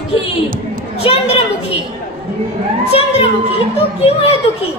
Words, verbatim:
चंद्रमुखी, चंद्रमुखी तू क्यों है दुखी?